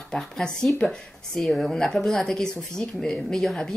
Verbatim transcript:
par principe, c'est, euh, on n'a pas besoin d'attaquer son physique, mais meilleur habit.